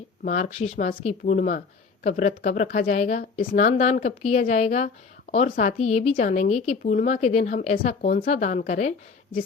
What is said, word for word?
मार्गशीर्ष मास की पूर्णिमा का व्रत कब रखा जाएगा, स्नान दान कब किया जाएगा और साथ ही ये भी जानेंगे कि पूर्णिमा के दिन हम ऐसा कौन सा दान करें जिस